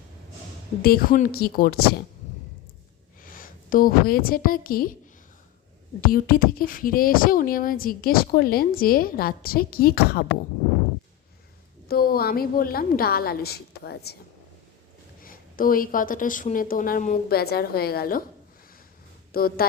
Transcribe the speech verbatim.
দেখুন কি করছে। তো হয়েছেটা কি, ডিউটি থেকে ফিরে এসে উনি আমায় জিজ্ঞেস করলেন যে রাত্রে কি খাবো। তো আমি বললাম ডাল আলু সিদ্ধ আছে। তো এই কথাটা শুনে তো ওনার মুখ বেজার হয়ে গেল। তো তাই